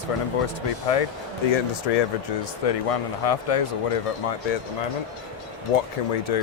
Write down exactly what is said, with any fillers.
For an invoice to be paid, the industry average is thirty-one and a half days or whatever it might be at the moment. What can we do